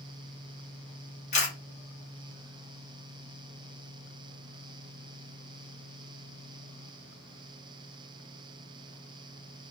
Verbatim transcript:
(no speech)